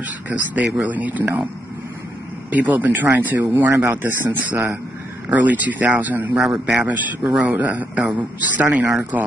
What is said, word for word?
because they really need to know. People have been trying to warn about this since uh, early two thousand. Robert Babish wrote a, a stunning article